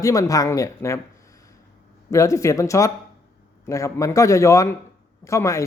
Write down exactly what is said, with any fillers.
ที่มันพังเนี่ยนะครับเวลาที่เฟสมันช็อตนะครับมันก็จะย้อนเข้ามาไอ